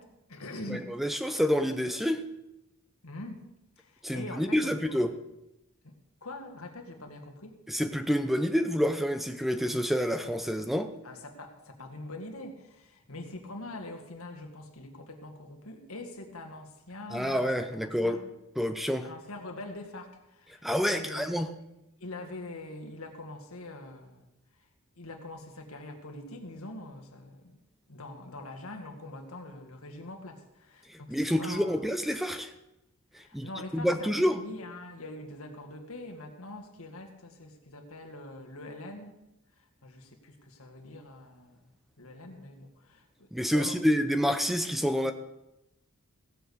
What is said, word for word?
C'est pas une mauvaise chose, ça, dans l'idée, si? Mmh. C'est une Et bonne en idée, fait, ça, plutôt. quoi? Répète, j'ai pas bien compris. C'est plutôt une bonne idée de vouloir faire une sécurité sociale à la française, non? Ah, ça part, ça part d'une bonne idée. Mais il s'y prend mal et au final, je pense qu'il est complètement corrompu. Et c'est un Ah ancien, ouais, la corru- corruption. un ancien rebelle des FARC. Ah ouais, Il, carrément. il avait, il a commencé, euh, il a commencé sa carrière politique, disons, euh, ça- dans, dans la jungle en combattant le, le régime en place. Donc Mais ils sont c'était toujours en un... place, les FARC? Ils, Non, ils les FARC, combattent c'est un peu toujours? fini, hein. Il y a eu des accords de paix et maintenant, ce qui reste, c'est ce qu'ils appellent euh, l'E L N. Je ne sais plus ce que ça veut dire, euh, l'E L N, mais bon. Mais c'est aussi Comme, des, des marxistes qui sont dans la